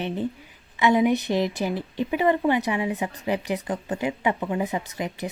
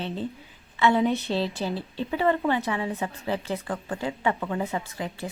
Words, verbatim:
చేయండి, అలానే షేర్ చేయండి. ఇప్పటి వరకు మన ఛానల్ని సబ్స్క్రైబ్ చేసుకోకపోతే తప్పకుండా సబ్స్క్రైబ్ చేసుకోండి.